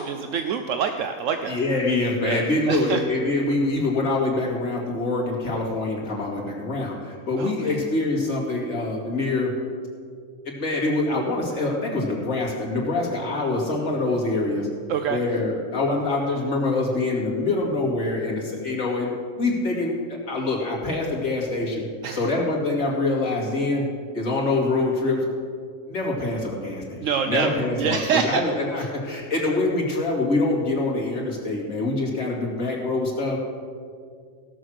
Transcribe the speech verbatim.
It's a big loop. I like that. I like that. Yeah, it is, man. Big loop. It- it- it- we even went all the way back around through Oregon, California to come all the way back around. But we Okay. experienced something uh, near, it- man, it was, I want to say, I think it was Nebraska, Nebraska, Iowa, some one of those areas Okay. where I, wa- I just remember us being in the middle of nowhere and it's, you know, and we thinking, I look, I passed the gas station. So that one thing I realized then is on those road trips, never pass up a gas station. No, Never never. pass up. And, I, Yeah. and, I, and the way we travel, we don't get on the interstate, man. We just kind of do back road stuff.